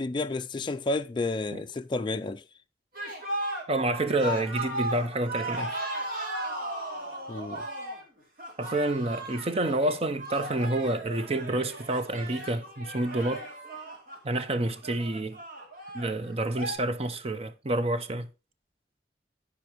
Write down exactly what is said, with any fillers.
بيبيع بلاي ستيشن خمسة ب ستة وأربعين ألف. اه مع فكرة الجديد بيتباع بحاجة وتلاتين ألف. مم. حرفيا الفكرة إن هو أصلا تعرف إن هو الريتيل برايس بتاعه في أمريكا خمسمية دولار، يعني إحنا بنشتري ضاربين السعر في مصر ضربة وحشة.